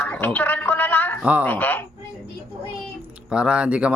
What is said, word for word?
Picturean ko na lang. Oo. Pwede? Para hindi ka